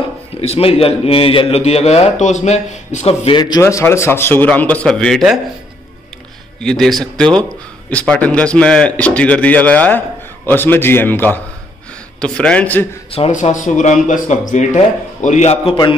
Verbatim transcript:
इसमें येलो दिया गया है। तो इसमें इसका वेट जो है साढ़े सात सौ ग्राम का इसका वेट है, ये देख सकते हो। स्पार्टन का इसमें स्टिकर दिया गया है और इसमें जीएम का। तो फ्रेंड्स साढ़े सात सौ ग्राम का इसका वेट है और ये आपको पढ़ने